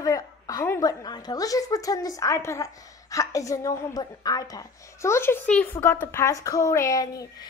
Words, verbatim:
a home button iPad. Let's just pretend this iPad is a no home button iPad. So let's just see if we got the passcode and